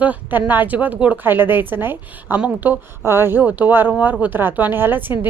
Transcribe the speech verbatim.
तर त्यांना अजिबात गोड खायला द्यायचं नाही, मग तो हे होतो वारंवार होत राहतो आणि ह्यालाच हिंदी